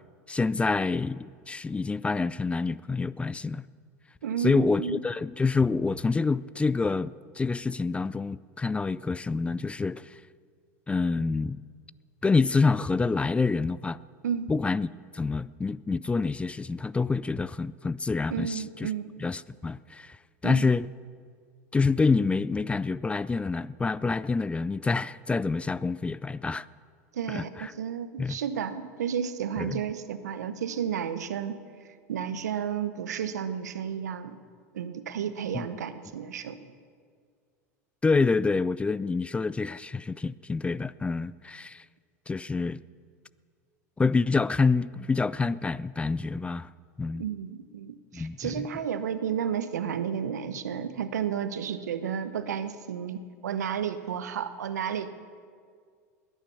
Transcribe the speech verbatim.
现在是已经发展成男女朋友关系了。所以我觉得，就是我从这个这个这个事情当中看到一个什么呢？就是，嗯，跟你磁场合得来的人的话，不嗯管你怎么，你你做哪些事情，他都会觉得很很自然，很喜，就是嗯嗯比较喜欢。但是，就是对你没没感觉不来电的男，不来不来电的人，你再再怎么下功夫也白搭。对，我觉得对是的，就是喜欢就对是喜欢，尤其是男生，男生不是像女生一样，嗯，可以培养感情的生物。对对对，我觉得你你说的这个确实挺挺对的，嗯，就是会比较看比较看感感觉吧，嗯嗯嗯，嗯，其实对他也未必那么喜欢那个男生，他更多只是觉得不甘心，我哪里不好，我哪里